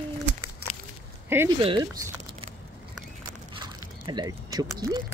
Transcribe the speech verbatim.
Handy Burbs. Hello, Chucky.